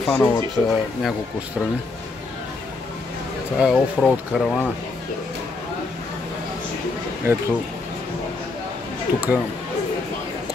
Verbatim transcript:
Фана от а, няколко страни. Това е офроуд каравана. Ето тук